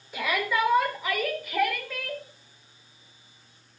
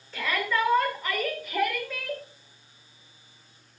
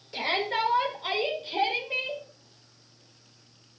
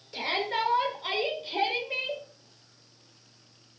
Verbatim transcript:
Ten dollars? Are you kidding me?